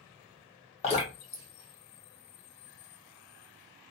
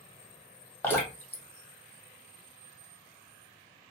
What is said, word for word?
(no speech)